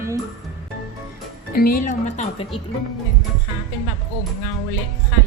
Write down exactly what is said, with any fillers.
อันนี้เรามาต่อกันอีกรุ่นหนึ่งนะคะเป็นแบบโอ่งเงาเล็กค่ะ